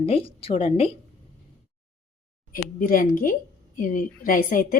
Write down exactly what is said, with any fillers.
చూడండి ఎగ్ బిర్యానీకి ఇవి రైస్ అయితే